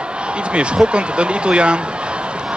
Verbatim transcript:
Iets meer schokkend dan de Italiaan.